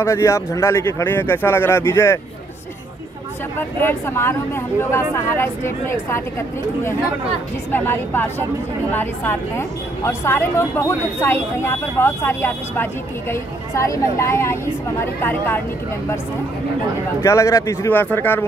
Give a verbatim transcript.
जी आप झंडा लेके खड़े हैं, कैसा लग रहा है विजय शपथ ग्रहण समारोह में? हम लोग आज सहारा स्टेट में एक साथ एकत्रित हुए हैं, जिसमें हमारी पार्षद भी हमारे साथ हैं और सारे लोग बहुत उत्साहित हैं। यहाँ पर बहुत सारी आतिशबाजी की गई, सारी महिलाएं आई, इसमें हमारी कार्यकारिणी के मेंबर्स हैं। क्या लग रहा है तीसरी बार सरकार